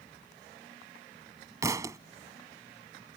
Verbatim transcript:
(no speech)